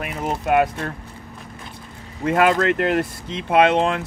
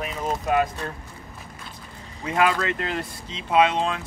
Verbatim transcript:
lane a little faster. We have right there the ski pylons.